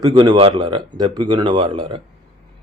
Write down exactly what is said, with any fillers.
దప్పిగొని వారలారా దప్పిగొనిన వారలారా